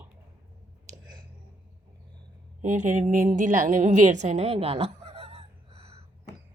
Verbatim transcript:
फेरि मेहन्दी लाग्ने बेर छैन है गाला